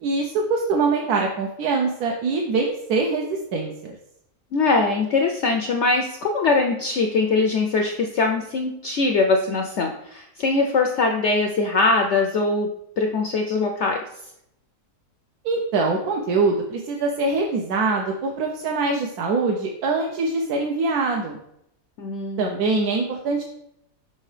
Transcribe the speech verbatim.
E isso costuma aumentar a confiança e vencer resistências. É, interessante, mas como garantir que a inteligência artificial incentive a vacinação, sem reforçar ideias erradas ou preconceitos locais? Então, o conteúdo precisa ser revisado por profissionais de saúde antes de ser enviado. Hum, Também é importante